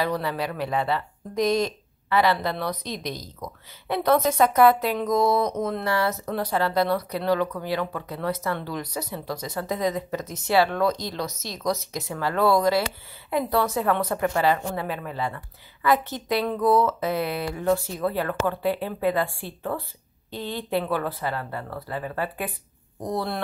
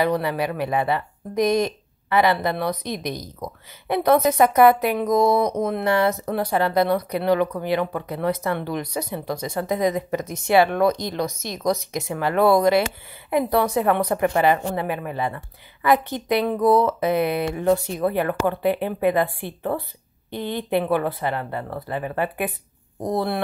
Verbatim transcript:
una mermelada de arándanos y de higo. Entonces acá tengo unas, unos arándanos que no lo comieron porque no están dulces. Entonces antes de desperdiciarlo y los higos y que se malogre, entonces vamos a preparar una mermelada. Aquí tengo eh, los higos, ya los corté en pedacitos, y tengo los arándanos. La verdad que es un